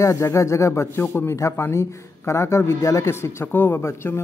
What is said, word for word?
जगह जगह बच्चों को मीठा पानी कराकर विद्यालय के शिक्षकों व बच्चों में